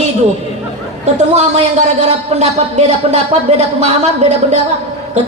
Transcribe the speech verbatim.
hidup. Ketemu sama yang gara-gara pendapat beda pendapat, beda pemahaman, beda pendapat.